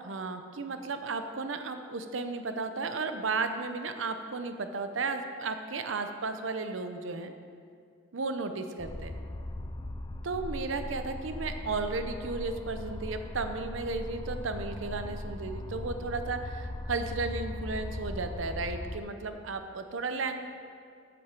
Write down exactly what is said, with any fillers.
हाँ, कि मतलब आपको ना अब उस टाइम नहीं पता होता है और बाद में भी ना आपको नहीं पता होता है, आस आपके आस-पास वाले लोग जो हैं, वो नोटिस करते हैं। तो मेरा क्या था कि मैं ऑलरेडी क्यूरियस पर्सन थी, अब तमिल में गई थी तो तमिल के गाने सुनती थी, तो वो थोड़ा-सा कल्चरल इन्फ्लुएंस हो जाता है, राइट? कि मतलब आप थोड़ा लैंग